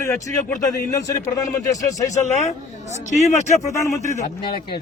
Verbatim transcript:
ಎಚ್ಚರಿಕೆ ಕೊಡ್ತಾ ಇದ್ದೀನಿ. ಇನ್ನೊಂದ್ಸರಿ ಪ್ರಧಾನಮಂತ್ರಿ ಹೆಸರು ಸಹಿಸಲ್ಲ. ಸ್ಕೀಮ್ ಅಷ್ಟೇ ಪ್ರಧಾನಮಂತ್ರಿ